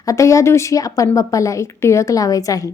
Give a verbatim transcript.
आता या दिवशी आपण बाप्पाला एक टिळक लावायचा आहे.